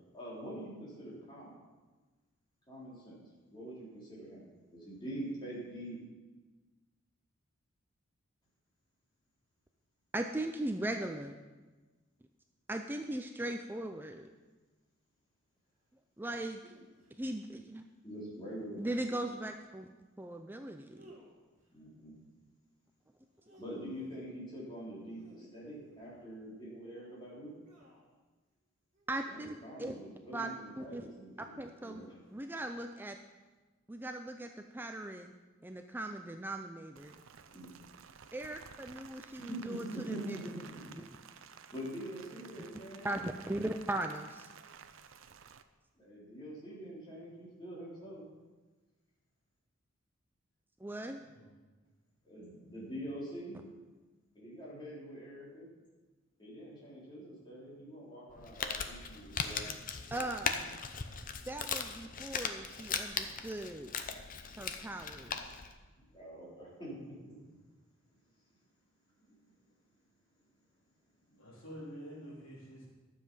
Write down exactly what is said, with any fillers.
Uh, what do you consider common? Common sense. What would you consider him? Is he deep, fake deep? I think he's regular. I think he's straightforward. Like he then it goes back to for ability. Mm-hmm. But do you think he took on the deep aesthetic after getting with Erykah Badu? I think it's about okay, so we gotta look at we gotta look at the pattern and the common denominator. Erykah knew what she was doing to them niggas. I can keep it honest. D L C didn't change, he's still himself. What? Uh, the D L C, he got a baby with Erykah. He didn't change his aesthetic. He won't walk around. Uh, that was before she understood her powers. Oh, okay. I saw him in an interview. She's